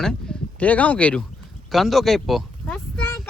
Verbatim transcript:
તે કામ કર્યું કંદો કાપ્યો